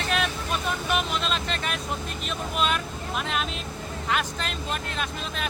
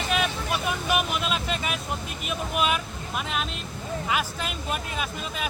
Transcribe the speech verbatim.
প্রচন্ড মজা লাগছে গাইস, সত্যি কি বলবো। আর মানে আমি ফার্স্ট টাইম গুয়াহাটি রাসমেলাতে